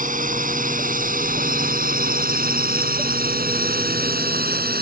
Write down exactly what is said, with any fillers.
(no speech)